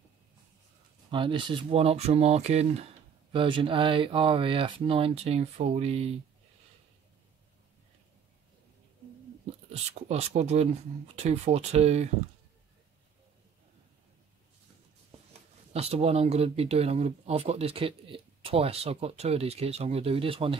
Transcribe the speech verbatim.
Right, this is one optional marking, version A, R A F nineteen forty, uh, Squadron two forty-two. That's the one I'm going to be doing. I'm going to, I've got this kit twice. I've got two of these kits. I'm going to do this one